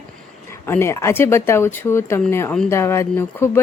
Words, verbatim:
અને આજે બતાવું છું તમને અમદાવાદનું ખૂબ